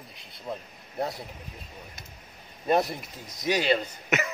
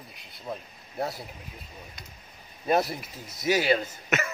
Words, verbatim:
Olha, não é assim que me fiz por hoje. Não é assim que tem que dizer.